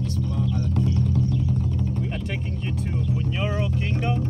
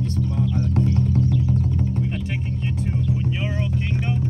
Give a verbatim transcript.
Ismail Al King. We are taking you to Bunyoro Kingdom.